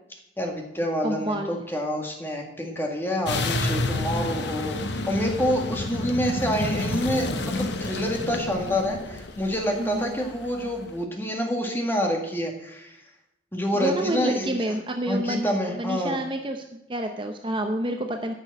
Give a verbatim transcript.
यार विद्या बालन ने तो कमाल। क्या उसने एक्टिंग करी है अभिषेक कुमार और और मेरे को उस मूवी में ऐसे आए इनमें मतलब थ्रिलर इतना शानदार है। मुझे लगता था कि वो जो भूतनी है ना वो उसी में आ रखी है जो वो वो ना रहती है वही ना लड़की में अब मे- मन, अंकिता में। मनीषा हाँ नाम है कि उसका क्या रहता है उसका, हाँ वो मेरे को पता है।